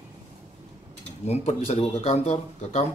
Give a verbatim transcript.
Ngumpet bisa dibawa ke kantor, ke kampus.